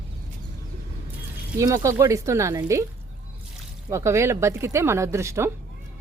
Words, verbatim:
ఈ మొక్కకు కూడా ఇస్తున్నానండి. ఒకవేళ బతికితే మన అదృష్టం.